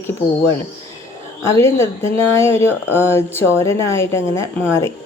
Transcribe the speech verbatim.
ക്ക് പോവുകയാണ്. അവർ നിർദ്ധനായ ഒരു ചോരനായിട്ട് അങ്ങനെ മാറി.